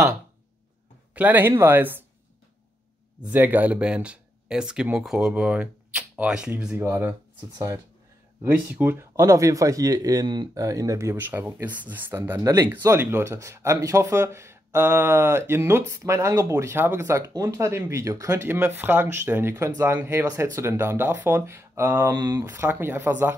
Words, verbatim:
Ah, kleiner Hinweis. Sehr geile Band. Eskimo Callboy. Oh, ich liebe sie gerade zur Zeit. Richtig gut. Und auf jeden Fall hier in, äh, in der Videobeschreibung ist es dann, dann der Link. So, liebe Leute, ähm, ich hoffe, äh, ihr nutzt mein Angebot. Ich habe gesagt, unter dem Video könnt ihr mir Fragen stellen. Ihr könnt sagen, hey, was hältst du denn da und davon? Ähm, frag mich einfach Sachen.